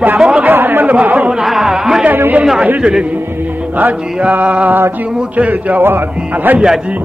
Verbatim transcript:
babban magana mallam mutanen gwamna a hirje ne hajiya ji muke jawabi alhaji